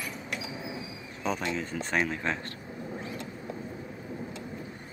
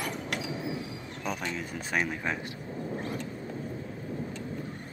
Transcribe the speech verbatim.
The whole thing is insanely fast.